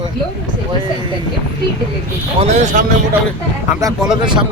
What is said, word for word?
কলেজের সামনে মোটামুটি আমরা কলেজের সামনে